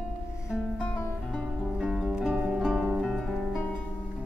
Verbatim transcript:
(no speech)